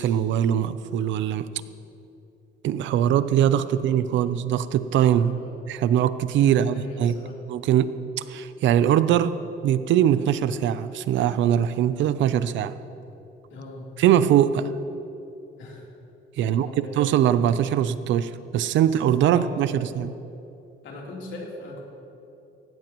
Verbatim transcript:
كان موبايله مقفول ولا حوارات ليها ضغط تاني خالص، ضغط التايم. احنا بنقعد كتير أوي هناك ممكن. يعني الأوردر بيبتدي من اتناشر ساعة، بسم الله الرحمن الرحيم كده اتناشر ساعة فيما فوق بقى. يعني ممكن توصل ل اربعتاشر و16، بس انت اوردرك اتناشر ساعة.